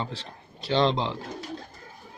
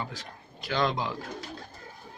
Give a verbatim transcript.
आप इसको, क्या बात है।